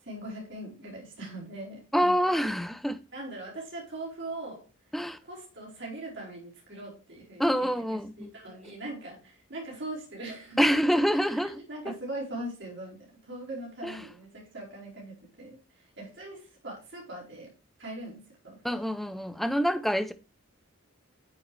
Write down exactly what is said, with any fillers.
せんごひゃくえんぐらいしたので、あなんだろう、私は豆腐をコストを下げるために作ろうっていうふうあ、うに計画んうんうん。していたのに、なんか、なんか損してる。なんかすごい損してるぞみたいな。豆腐のためにめちゃくちゃお金かけてて。いや、普通にスーパー、スーパーで買えるんですよ、豆腐。うんうんうんうん。あの、なんかあれじゃ